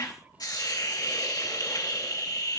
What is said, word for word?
(no speech)